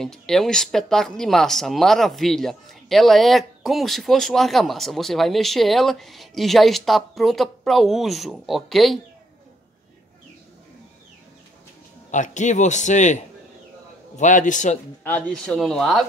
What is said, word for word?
É um espetáculo de massa, maravilha. Ela é como se fosse uma argamassa. Você vai mexer ela e já está pronta para uso, ok? Aqui você vai adicionando água.